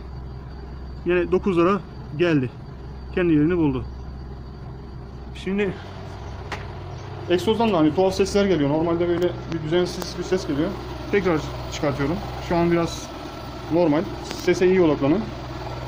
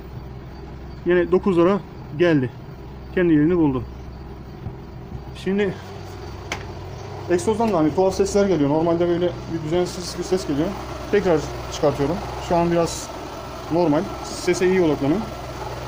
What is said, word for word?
Yine dokuzlara geldi. Kendi yerini buldu. Şimdi egzozdan da hani tuhaf sesler geliyor. Normalde böyle bir düzensiz bir ses geliyor. Tekrar çıkartıyorum. Şu an biraz normal. Sese iyi odaklanın.